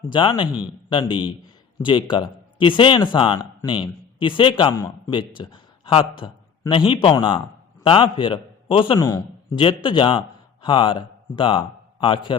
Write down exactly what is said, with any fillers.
ਜਾਂ ਨਹੀਂ ਡੰਡੀ। ਜੇਕਰ ਕਿਸੇ ਇਨਸਾਨ ਨੇ ਕਿਸੇ ਕੰਮ ਵਿੱਚ ਹੱਥ ਨਹੀਂ ਪਾਉਣਾ ਤਾਂ ਫਿਰ ਉਸ ਨੂੰ ਜਿੱਤ ਜਾਂ ਹਾਰ ਦਾ ਆਖਿਰ